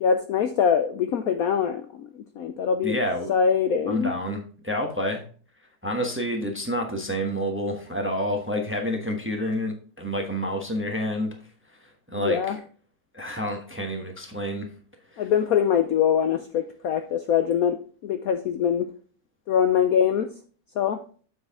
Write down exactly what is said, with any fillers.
Yeah, it's nice to... We can play Valorant online tonight. That'll be yeah, exciting. I'm down. Yeah, I'll play. Honestly, it's not the same mobile at all. Like, having a computer in, and, like, a mouse in your hand. Like, yeah. I don't, can't even explain. I've been putting my duo on a strict practice regimen because he's been throwing my games, so...